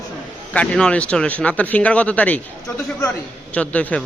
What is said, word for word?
Cutting all installation. আপনার finger কত তারিখ? চোদ্দ ফেব্রুয়ারি। চোদ্দই ফেব্রুয়ারি।